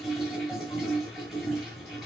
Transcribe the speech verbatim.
(no speech)